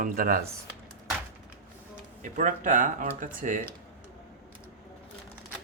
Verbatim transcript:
দারাজ এই প্রোডাক্টটা আমার কাছে